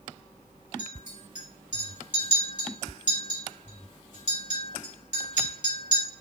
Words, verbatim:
(no speech)